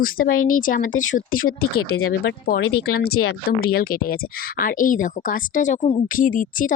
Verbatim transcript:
বুঝতে পারিনি যে আমাদের সত্যি সত্যি কেটে যাবে, বাট পরে দেখলাম যে একদম রিয়েল কেটে গেছে। আর এই দেখো কাজটা যখন উঠিয়ে দিচ্ছি